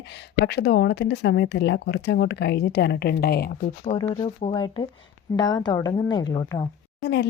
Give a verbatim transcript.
പക്ഷെ അത് ഓണത്തിൻ്റെ സമയത്തല്ല, കുറച്ചങ്ങോട്ട് കഴിഞ്ഞിട്ടാണ് കേട്ടോ ഉണ്ടായത്. അപ്പോൾ ഇപ്പോൾ ഓരോരോ പൂവായിട്ട് ഉണ്ടാവാൻ തുടങ്ങുന്നേ ഉള്ളൂ കേട്ടോ. അങ്ങനെ